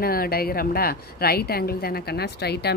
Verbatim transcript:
டயக்ராம்டா right angle தானே கண்ணா ஸ்ட்ரைட்டாக